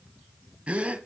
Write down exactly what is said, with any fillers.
(no speech)